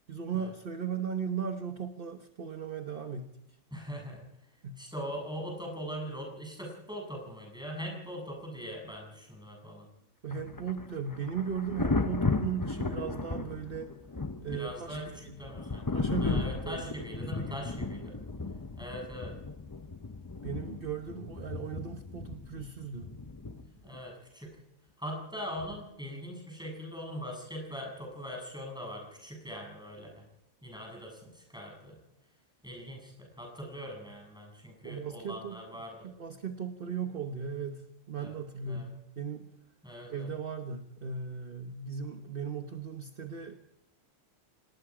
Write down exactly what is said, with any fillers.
Biz ona söylemeden yıllarca o topla futbol oynamaya devam ettik. İşte o, o, o top olabilir. O, işte futbol topu muydu ya? Handball topu diye ben düşündüm hep onu. Bu handball da benim gördüğüm handball topunun dışı biraz daha böyle e, Biraz taş daha küçük küçükten mi taşa sanki? Evet, benziyor. taş gibiydi değil Yüzme mi? gibi. Taş gibiydi. Evet, evet. Benim gördüğüm o yani oynadığım futbol topu pürüzsüzdü. Evet, küçük. Hatta onun ilginç bir şekilde onun basket ver, topu versiyonu da var. Küçük yani böyle. Yine Adidas'ın çıkardığı. İlginçti. Hatırlıyorum yani ben O çünkü basket top, olanlar vardı. basket topları yok oldu ya, evet. Ben de Evet, hatırlıyorum. evet, Benim evet, evet. evde vardı. Ee, bizim benim oturduğum sitede